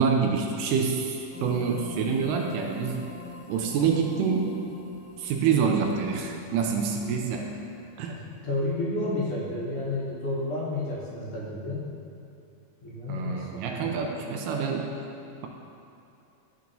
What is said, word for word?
gibi hiçbir şey söylemiyorlar ki yani. Biz ofisine gittim, sürpriz olacak dedi. Nasıl bir sürprizse. Teorik bilgi olmayacaktır. Yani zorlanmayacaksınız da dedi. Hmm. Ya kanka mesela ben